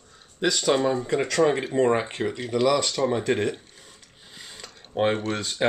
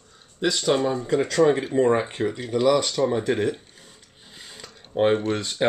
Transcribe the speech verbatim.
This time I'm going to try and get it more accurate. The last time I did it, I was